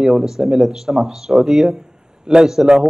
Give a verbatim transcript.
والإسلامية التي تجتمع في السعودية ليس له